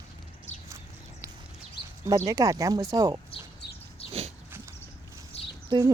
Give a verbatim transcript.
บรรยากาศยามมื้อเช้า